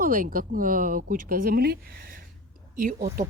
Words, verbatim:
маленька кучка землі. І ото